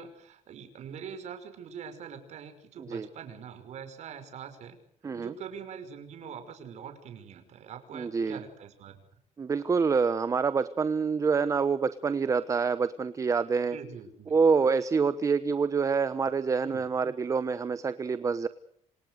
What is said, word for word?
इ मेरे हिसाब से तो मुझे ऐसा लगता है कि जो जी। बचपन है ना, वो ऐसा एहसास है, हुँ, जो हुँ। कभी हमारी ज़िंदगी में वापस लौट के नहीं आता है। आपको ऐ जी। क्या लगता है इस बारे में? बिल्कुल, हमारा बचपन जो है ना, वो बचपन ही रहता है, बचपन की यादें, जी, जी, जी। वो ऐसी होती है कि वो जो है हमारे ज़हन में, हुँ। हमारे दिलों में हमेशा के लिए बस जा